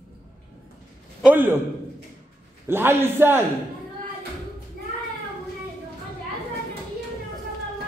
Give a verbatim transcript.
قول له الحل الثاني.